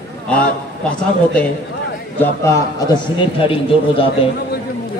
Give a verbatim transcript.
पहचान होते हैं, जो आपका अगर सीनियर खिलाड़ी इंजोर्ड हो जाते हैं